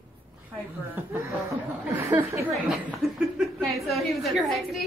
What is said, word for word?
Hyper. Okay, so he was at sixty.